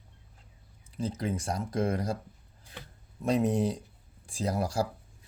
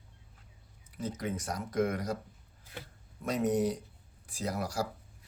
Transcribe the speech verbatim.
นี่กลิ่งสามเกลอนะครับไม่มีเสียงหรอกครับ